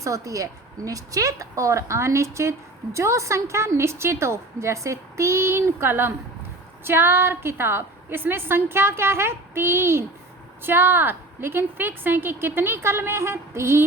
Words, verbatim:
होती है निश्चित और अनिश्चित। जो संख्या निश्चित हो, जैसे तीन कलम, चार किताब, इसमें संख्या क्या है तीन, चार, लेकिन फिक्स है कि कितनी कलमें हैं तीन।